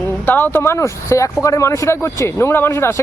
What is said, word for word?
তারাও তো মানুষ, সেই এক প্রকারের মানুষেরাই করছে, নোংরা মানুষেরা।